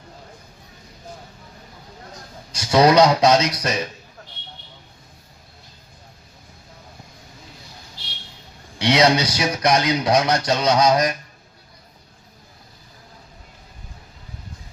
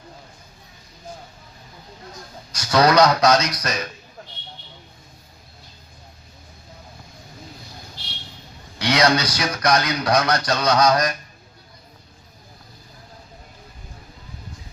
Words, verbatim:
सोलह तारीख से ये अनिश्चितकालीन धरना चल रहा है।